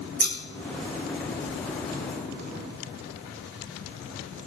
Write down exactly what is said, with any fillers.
(no speech)